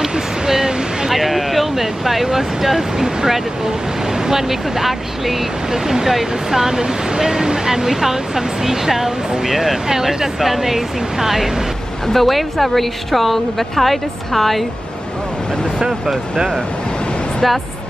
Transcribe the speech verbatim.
to swim and yeah. I didn't film it, but it was just incredible when we could actually just enjoy the sun and swim, and we found some seashells. Oh yeah. And it was just an amazing time. The waves are really strong, the tide is high. Oh, and the surfer's there. That's